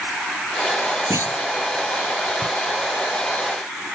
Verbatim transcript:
(no speech)